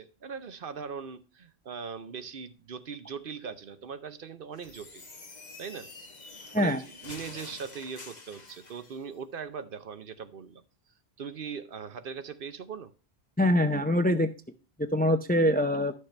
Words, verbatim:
এটা একটা সাধারণ বেশি জটিল জটিল কাজ না, তোমার কাজটা কিন্তু অনেক জটিল, তাই না? হ্যাঁ, ইমেজের সাথে ইয়ে করতে হচ্ছে, তো তুমি ওটা একবার দেখো আমি যেটা বললাম। তুমি কি হাতের কাছে পেয়েছো কোনো? হ্যাঁ হ্যাঁ হ্যাঁ আমি ওটাই দেখছি যে তোমার হচ্ছে